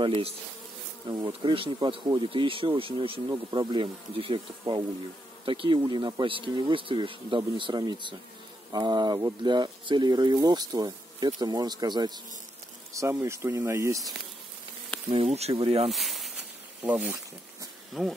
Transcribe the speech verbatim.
пролезть. Вот, крыша не подходит, и еще очень-очень много проблем, дефектов по улью. Такие ульи на пасеке не выставишь, дабы не срамиться. А вот для целей роиловства это, можно сказать, самый что ни на есть наилучший вариант ловушки. Ну,